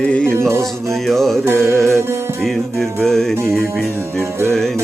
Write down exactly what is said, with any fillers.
Nazlı yâre, bildir beni, bildir beni.